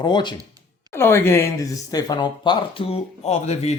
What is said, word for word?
for watching. Hello again, this is Stefano, part two of the video.